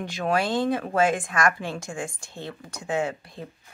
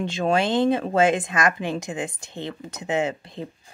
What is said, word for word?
enjoying what is happening to this tape, to the paper.